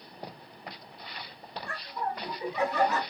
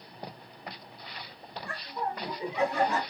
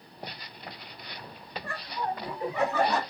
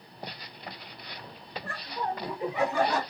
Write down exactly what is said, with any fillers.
Ha ha ha!